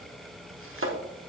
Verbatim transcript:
(no speech)